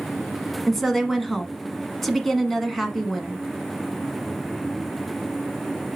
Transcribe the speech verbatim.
And so they went home to begin another happy winter.